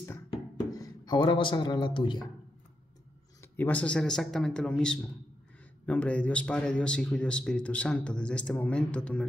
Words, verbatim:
Ahora vas a agarrar la tuya y vas a hacer exactamente lo mismo. En nombre de Dios Padre, Dios Hijo y Dios Espíritu Santo, desde este momento tu